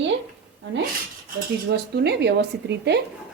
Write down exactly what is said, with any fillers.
અને બધી જ વસ્તુને વ્યવસ્થિત રીતે